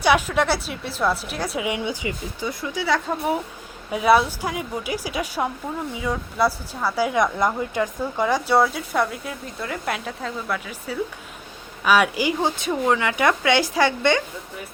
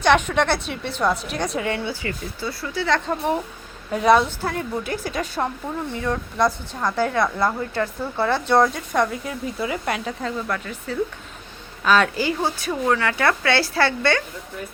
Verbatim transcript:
চারশো টাকায় থ্রি পিসও আছে, ঠিক আছে, রেইনবো থ্রি পিস। তো শুরুতে দেখাবো রাজস্থানি বুটিক্স। এটা সম্পূর্ণ মিরর প্লাস হচ্ছে হাতায় লাহোরি টার্সেল করা জর্জেট ফ্যাব্রিকের ভিতরে, প্যান্টটা থাকবে বাটার সিল্ক। আর এই হচ্ছে ওড়নাটা, প্রাইস থাকবে